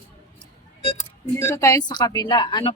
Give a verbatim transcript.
Dito tayo sa kabila. Ano